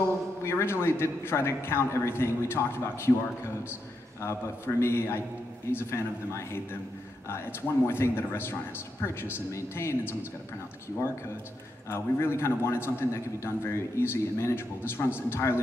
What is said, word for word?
So we originally did try to count everything. We talked about Q R codes, uh, but for me, I, he's a fan of them, I hate them. Uh, it's one more thing that a restaurant has to purchase and maintain, and someone's got to print out the Q R codes. Uh, we really kind of wanted something that could be done very easy and manageable. This runs entirely